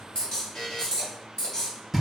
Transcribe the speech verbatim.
(no speech)